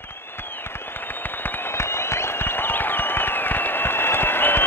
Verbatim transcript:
(no speech)